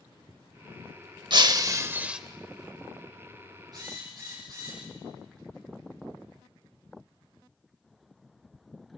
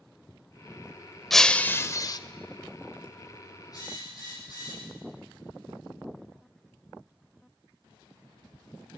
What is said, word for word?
(no speech)